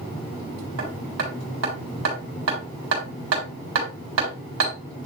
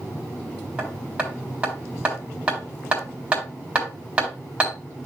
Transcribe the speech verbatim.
(no speech)